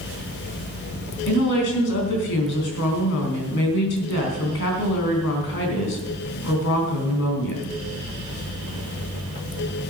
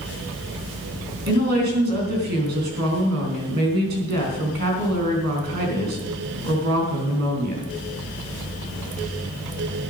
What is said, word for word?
Inhalations of the fumes of strong ammonia may lead to death from capillary bronchitis or bronchopneumonia.